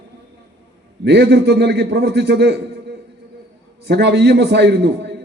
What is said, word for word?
നേതൃത്വം നൽകി പ്രവർത്തിച്ചത് സഖാവ് ഇ എം എസ് ആയിരുന്നു.